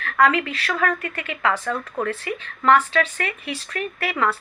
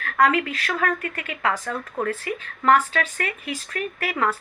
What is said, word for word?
আমি বিশ্বভারতী থেকে pass out করেছি, মাস্টার্সে হিস্ট্রিতে